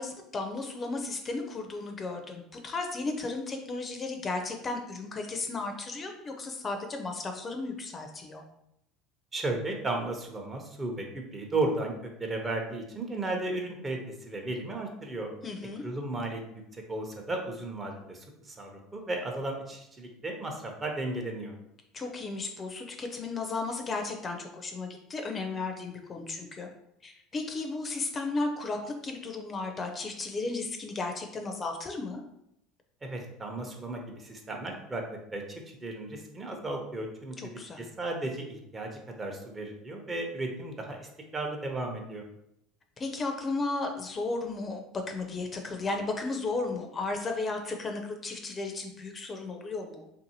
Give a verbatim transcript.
Aslında damla sulama sistemi kurduğunu gördüm. Bu tarz yeni tarım teknolojileri gerçekten ürün kalitesini artırıyor mu yoksa sadece masrafları mı yükseltiyor? Şöyle damla sulama, su ve gübreyi doğrudan köklere verdiği için genelde ürün kalitesi ve verimi artırıyor. Hı E, hı. kurulum maliyeti yüksek olsa da uzun vadede su tasarrufu ve azalan işçilikle masraflar dengeleniyor. Çok iyiymiş bu. Su tüketiminin azalması gerçekten çok hoşuma gitti. Önem verdiğim bir konu çünkü. Peki bu sistemler kuraklık gibi durumlarda çiftçilerin riskini gerçekten azaltır mı? Evet, damla sulama gibi sistemler kuraklıkta çiftçilerin riskini azaltıyor. Çünkü Çok bitkiye güzel. sadece ihtiyacı kadar su veriliyor ve üretim daha istikrarlı devam ediyor. Peki aklıma zor mu bakımı diye takıldı. Yani bakımı zor mu? Arıza veya tıkanıklık çiftçiler için büyük sorun oluyor mu?